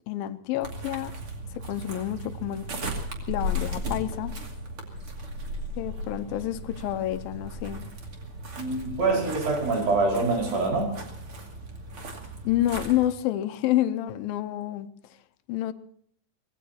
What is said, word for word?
En Antioquia se consume mucho como la bandeja paisa, que de pronto has escuchado de ella, no sé. Puede ser que está como el pabellón venezolano. No, no sé, no, no, no